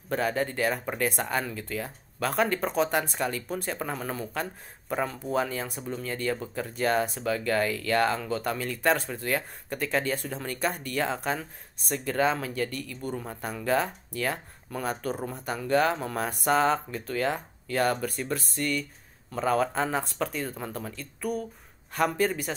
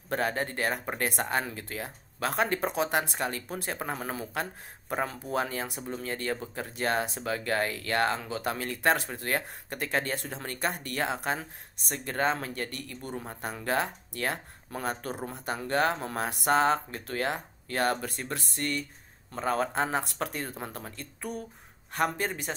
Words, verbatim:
berada di daerah perdesaan gitu ya. Bahkan di perkotaan sekalipun saya pernah menemukan perempuan yang sebelumnya dia bekerja sebagai ya anggota militer seperti itu ya. Ketika dia sudah menikah, dia akan segera menjadi ibu rumah tangga ya, mengatur rumah tangga, memasak gitu ya, ya bersih-bersih, merawat anak seperti itu teman-teman. Itu hampir bisa